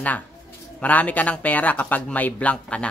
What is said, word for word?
na. Marami ka ng pera kapag may blank ka na.